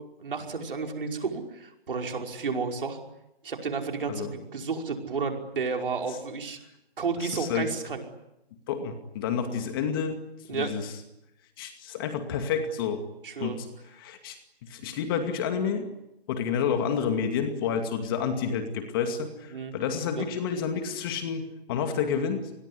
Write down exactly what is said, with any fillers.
nachts habe ich angefangen, den zu gucken. Bruder, ich war bis vier Uhr morgens wach. Ich habe den einfach die ganze Zeit also, gesuchtet, Bruder. Der war auch wirklich... Code Geass auch geisteskrank. Bocken. Und dann noch dieses Ende. So ja. Dieses, das ist einfach perfekt so. Ich, Und ich, ich liebe halt wirklich Anime oder generell auch andere Medien, wo halt so dieser Anti-Held gibt, weißt du? Mhm. Weil das ist halt wirklich immer dieser Mix zwischen, man hofft, er gewinnt,